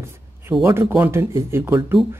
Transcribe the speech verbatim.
So water content is equal to